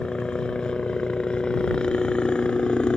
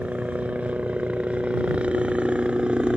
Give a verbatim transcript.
(no speech)